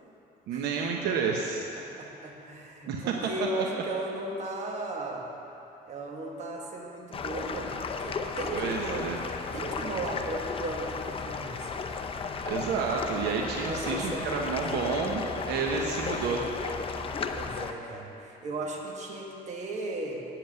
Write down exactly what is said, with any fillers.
Nenhum interesse. Porque eu acho que ela não tá. Ela não tá sendo muito boa. Pois é. Exato. E aí, tipo assim, o cara era mó bom, ele se mudou. Eu acho que tinha que ter